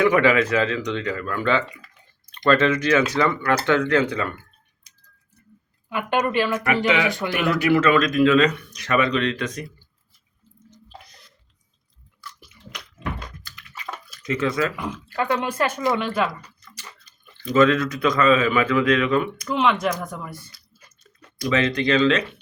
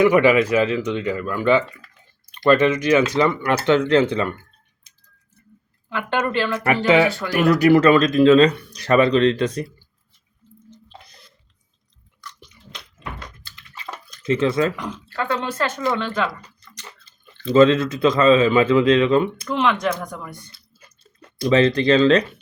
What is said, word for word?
কয়টা খাইছে আর তো দুইটা খাইব আমরা কয়টা রুটি আনছিলাম আটটা রুটি আনছিলাম আটটা রুটি আমরা তিনজনে আটটা রুটি মোটামুটি তিনজনে সাবার করে দিতেছি ঠিক আছে কাঁচামরিচ আসলে অনেক জাল ঘরের রুটি তো খাওয়া হয় মাঝে মাঝে এরকম টু মাছ জাল কাঁচামরিচ বাইরে থেকে আনলে